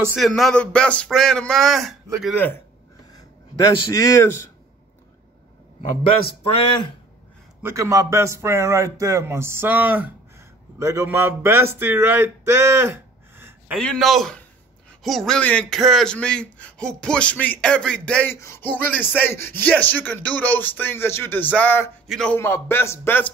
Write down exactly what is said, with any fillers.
See another best friend of mine? Look at that. There she is. My best friend. Look at my best friend right there. My son. Look at my bestie right there. And you know who really encouraged me, who pushed me every day, who really say, yes, you can do those things that you desire? You know who my best, best